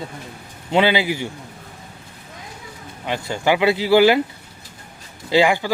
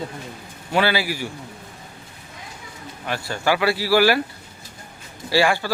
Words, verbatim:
মনে নেই কিছু? আচ্ছা, তারপরে কি করলেন? এই হাসপাতাল